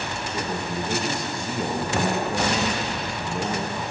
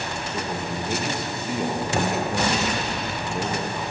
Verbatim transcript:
with a religious zeal and burning